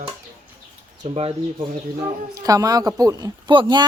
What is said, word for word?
สบายดีพ่อแม่พี่น้องข้าวมาเอากระปุ่นพวกยา